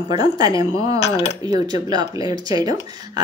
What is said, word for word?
పంపడం, తనేమో యూట్యూబ్లో అప్లోడ్ చేయడం.